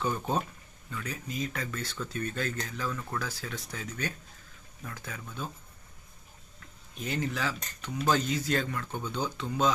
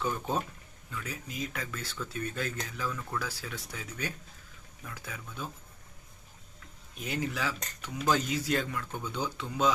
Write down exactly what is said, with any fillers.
ಬೇಯಿಸ್ಕೋಬೇಕು. ನೋಡಿ ನೀಟಾಗಿ ಬೇಯಿಸ್ಕೊತೀವಿ. ಈಗ ಈಗ ಎಲ್ಲವನ್ನು ಕೂಡ ಸೇರಿಸ್ತಾ ಇದ್ದೀವಿ, ನೋಡ್ತಾ ಇರ್ಬೋದು. ಏನಿಲ್ಲ, ತುಂಬ ಈಸಿಯಾಗಿ ಮಾಡ್ಕೋಬೋದು. ತುಂಬ